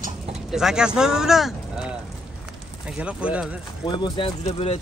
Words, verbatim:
Zakasmi bu bilan? Ha. Akalar qo'yiladi. Qo'y bo'lsa ham juda bo'ladi